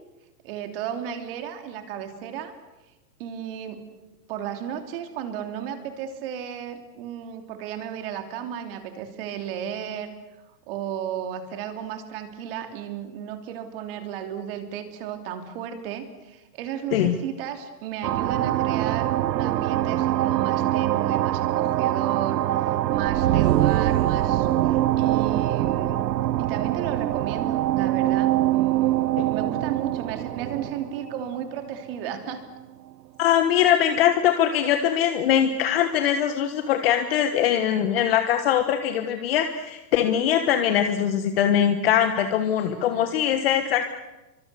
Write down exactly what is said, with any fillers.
eh, toda una hilera en la cabecera, y por las noches, cuando no me apetece, porque ya me voy a ir a la cama y me apetece leer o hacer algo más tranquila y no quiero poner la luz del techo tan fuerte, esas lucecitas sí. me ayudan a crear un ambiente así como más tenue, más acogedor, más de hogar, más... Y, y también te lo recomiendo, la verdad. Me gustan mucho, me hacen, me hacen sentir como muy protegida. Ah, mira, me encanta porque yo también me encantan esas luces porque antes en, en la casa otra que yo vivía tenía también esas lucecitas, me encanta, como, como sí, ese exacto